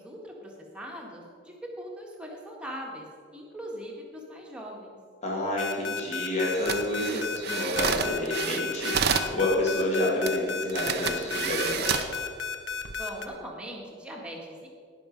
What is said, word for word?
Ultraprocessados dificultam escolhas saudáveis, inclusive para os mais jovens. Ah, entendi. Essas mudanças costumam aparecer de repente? Ou a pessoa já apresenta sinais antes do diagnóstico? Bom, normalmente, diabetes